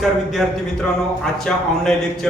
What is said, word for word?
नमस्कार विद्यार्थी मित्रांनो, आजच्या ऑनलाईन लेक्चर